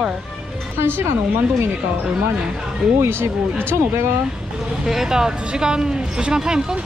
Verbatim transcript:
한 시간에 오만 동이니까 얼마냐? 오, 이십오, 이천오백 원. 여기다 두 시간, 두 시간 타임 끊고